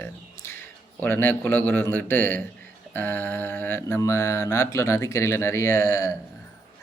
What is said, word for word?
உடனே குலகுரு இருந்துக்கிட்டு நம்ம நாட்டில் நதிக்கரையில் நிறைய